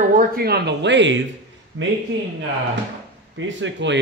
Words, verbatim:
We're working on the lathe, making uh, basically